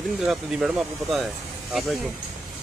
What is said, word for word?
कितनी दरखास्तें दी मैडम आपको पता है? आपने